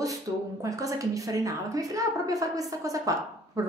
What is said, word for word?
un qualcosa che mi frenava, che mi frenava proprio a fare questa cosa qua,